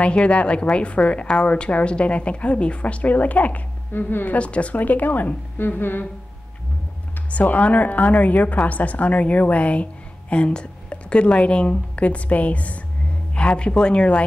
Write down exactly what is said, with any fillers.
I hear that like write for an hour or two hours a day and I think I would be frustrated like heck. Mm-hmm. That's just when I get going. Mm-hmm. So yeah. honor, honor your process, honor your way, and good lighting, good space, have people in your life